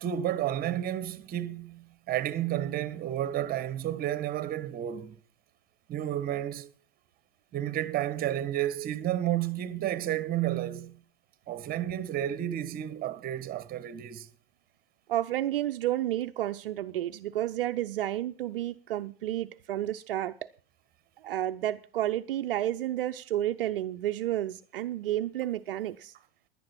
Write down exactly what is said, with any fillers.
True, but online games keep adding content over the time, so players never get bored. New events, limited time challenges, seasonal modes keep the excitement alive. Offline games rarely receive updates after release. Offline games don't need constant updates because they are designed to be complete from the start. Uh, that quality lies in their storytelling, visuals, and gameplay mechanics.